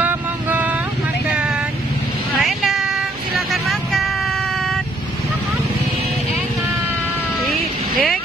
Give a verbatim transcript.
Oh, monggo makan. Rendang, silakan makan. Enak.